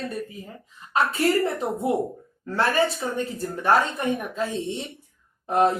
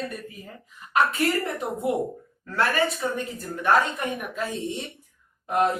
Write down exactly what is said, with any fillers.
देती है। आखिर में तो वो मैनेज करने की जिम्मेदारी कहीं ना कहीं